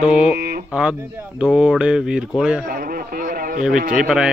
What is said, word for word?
दो आ दो वीर कोले आ ये विच ही पर